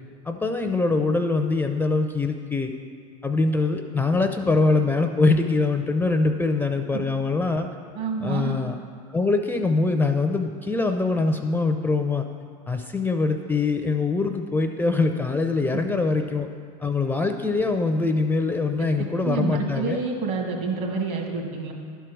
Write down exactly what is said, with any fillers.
அப்பதான் எங்களோட உடல் வந்து எந்த அளவுக்கு இருக்கு அப்படின்றது நாங்களாச்சும் பரவால்ல மேல போயிட்டு கீழ வந்துட்டோம். இன்னும் ரெண்டு பேர் இருந்தானுங்க பாருங்க. அவங்கலாம் ஆ ஆமா. அவங்களுக்கே எங்க மூ நாங்க வந்து கீழ வந்தவங்க நாங்க சும்மா விட்டுருவோமா? அசிங்கப்படுத்தி எங்க ஊருக்கு போயிட்டு அவங்களுக்கு காலேஜ்ல இறங்குற வரைக்கும், அவங்க வாழ்க்கையிலேயே அவங்க வந்து இனிமேல் ஒண்ணா எங்க கூட எப்பவுமே வரமாட்டாங்க. மறக்கவே கூடாது அப்படின்ற மாரி ஆக்கி விட்டீங்களா?